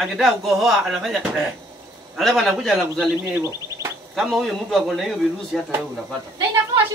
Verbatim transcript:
Akitaka kukohoa anafanya eh. Alafu anakuja anakusalimia hivyo. Kama huyo mtu ako na hiyo virusi hata wewe unapata.